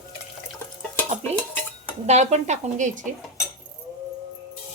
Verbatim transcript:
आपली डाळ पण टाकून घ्यायची.